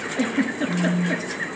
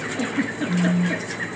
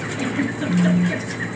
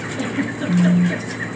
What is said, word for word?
(no speech)